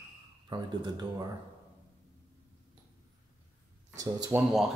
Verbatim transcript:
Probably did the door. So it's one walk.